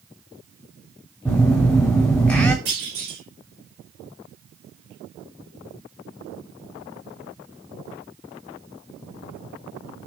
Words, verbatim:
(no speech)